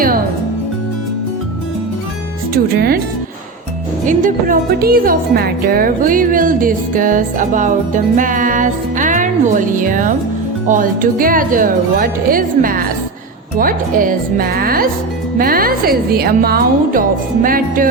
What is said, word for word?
Students, in the properties of matter, we will discuss about the mass and volume all together. What is mass? What is mass? Mass is the amount of matter